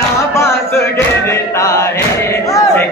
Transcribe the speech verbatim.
आवाज गिरता है।